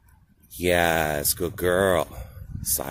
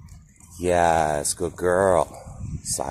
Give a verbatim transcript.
Yes, good girl.